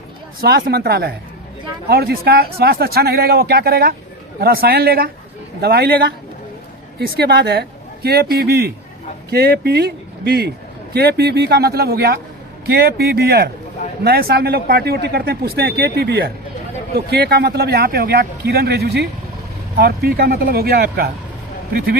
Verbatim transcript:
स्वास्थ्य मंत्रालय है, और जिसका स्वास्थ्य अच्छा नहीं रहेगा वो क्या करेगा? रसायन लेगा, दवाई लेगा। इसके बाद है के पी बी। के पी बी के पी बी का मतलब हो गया के पी बियर। नए साल में लोग पार्टी वोटी करते हैं, पूछते हैं के पी बियर, तो के का मतलब यहाँ पे हो गया किरण रिजिजू जी, और पी का मतलब हो गया आपका पृथ्वी